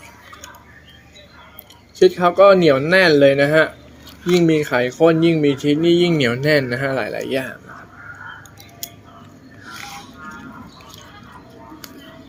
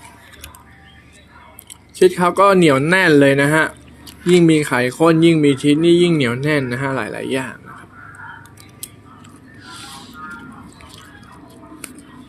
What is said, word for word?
ชีสเขาก็เหนียวแน่นเลยนะฮะยิ่งมีไข่ข้นยิ่งมีชีสนี่ยิ่งเหนียวแน่นนะฮะหลายๆอย่างนะครับ